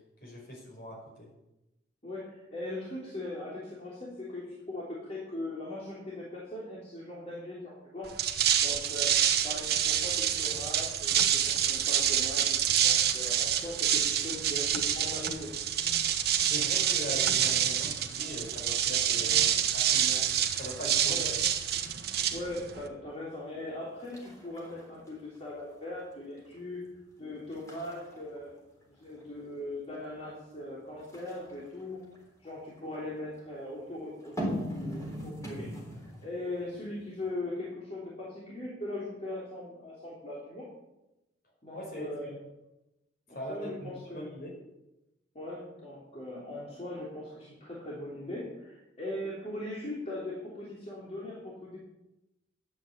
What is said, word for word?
que je fais souvent à côté. Ouais, et le truc, c'est, avec cette recette, c'est que tu trouves à peu près que la majorité des personnes aiment ce genre d'ingrédients, tu vois. Donc, euh, par exemple, pas de tomates, des gens qui n'ont pas de tomates, donc, euh, en soi, c'est quelque chose qui est absolument validé. C'est vrai que euh, comme tu dis, ça doit faire euh, rapidement, ça doit pas être trop vert. Ouais, t'as t'as raison. Et après, tu pourras mettre un peu de salade verte, de laitue, de tomates, euh, de- d'ananas euh, conserve et tout. Genre, tu pourras les mettre euh, autour autour autour du riz. Et celui qui veut quelque chose de particulier, il peut l'ajouter à son, à son plat, tu vois. Ouais, Donc, c'est c'est euh, une- en ça a l'air soi, je d'être une pense très bonne que idée. ouais, donc euh, en soi, je pense que c'est une très très bonne idée. Et pour les jus, tu as des propositions à me donner à propos des